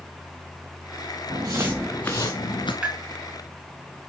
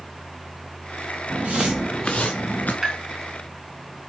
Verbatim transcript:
(no speech)